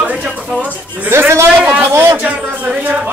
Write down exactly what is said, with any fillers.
Derecha, por favor. De ese lado, por favor.